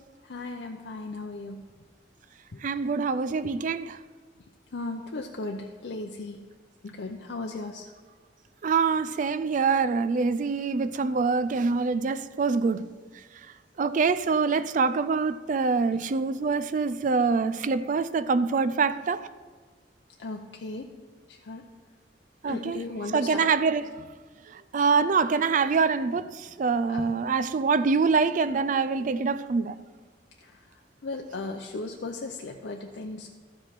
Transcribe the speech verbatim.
Hi, I'm fine. How are you? I'm good. How was your weekend? Uh, it was good. Lazy. Good. How was yours? Ah, same here. Lazy with some work and all. It just was good. Okay, so let's talk about the shoes versus uh, slippers, the comfort factor. Okay, sure. Do, do you Okay, want to so can I have start? your uh, no? Can I have your inputs uh, as to what you like, and then I will take it up from there. Well, uh, shoes versus slipper depends.